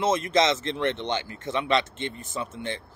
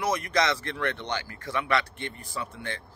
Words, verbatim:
I know you guys getting ready to like me because I'm about to give you something that